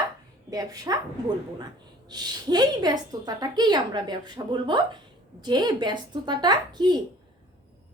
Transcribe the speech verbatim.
ব্যবসা বলবো না, সেই ব্যস্ততাটাকেই আমরা ব্যবসা বলবো, যে ব্যস্ততাটা কি